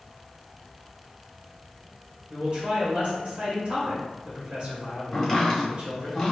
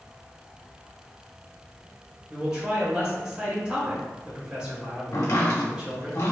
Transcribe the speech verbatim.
We will try a less exciting topic, the professor mildly proposed to the children.